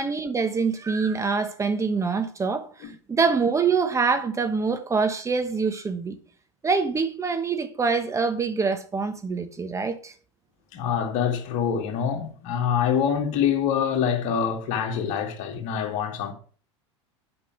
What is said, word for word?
Money doesn't mean uh, spending non-stop. The more you have, the more cautious you should be. Like big money requires a big responsibility, right? Uh, that's true, you know. Uh, I won't live uh, like a flashy lifestyle, you know. I want some